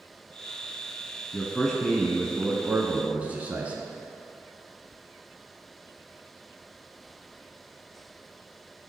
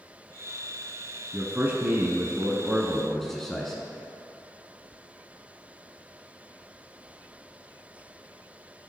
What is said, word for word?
Your first meeting with Lord Orville was decisive.